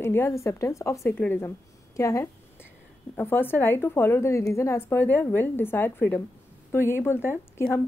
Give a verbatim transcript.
India acceptance of secularism क्या है? First है right to follow the religion as per there will decide freedom. तो यही बोलता है कि हम